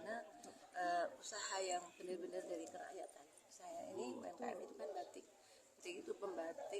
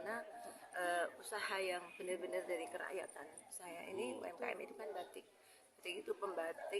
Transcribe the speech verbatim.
Karena uh, usaha yang benar-benar dari kerakyatan. Saya ini U M K M itu kan batik. Batik itu pembatik